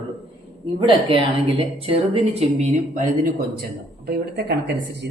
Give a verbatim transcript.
ഇവിടെയൊക്കെ ആണെങ്കിൽ ചെറുതിന് ചെമ്മീനും വലുതിന് കൊഞ്ചെന്നും. അപ്പൊ ഇവിടുത്തെ കണക്കനുസരിച്ച്